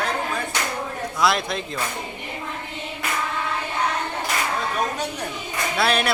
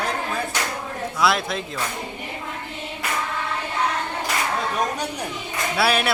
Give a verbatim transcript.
હા એ થઈ ગયો ના એને